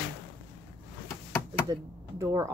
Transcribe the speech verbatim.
the door